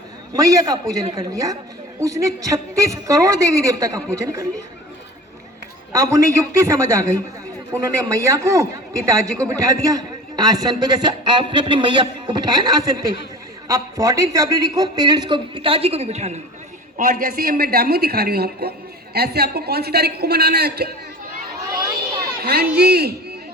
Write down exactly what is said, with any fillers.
मैया का पूजन कर लिया, उसने छत्तीस करोड़ देवी देवता का पूजन कर लिया। अब उन्हें युक्ति समझ आ गई, उन्होंने मैया को पिताजी को बिठा दिया आसन पे, जैसे आपने अपने मैया को बिठाया ना आसन पे, अब चौदह फरवरी को पेरेंट्स को, पिताजी को भी बिठाना। और जैसे ये मैं डेमो दिखा रही हूँ आपको, ऐसे आपको कौन सी तारीख को मनाना है? हाँ जी,